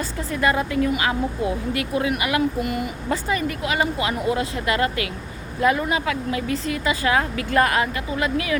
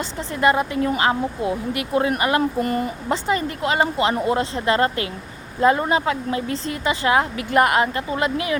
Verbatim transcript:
Kasi darating yung amo ko, hindi ko rin alam kung, basta hindi ko alam kung anong oras siya darating. Lalo na pag may bisita siya, biglaan, katulad ngayon,